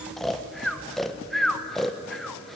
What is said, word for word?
(no speech)